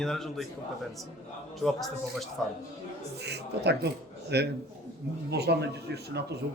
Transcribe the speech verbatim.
Nie należą do ich kompetencji. Trzeba postępować twardo. No tak, no, e, można będzie jeszcze na to, że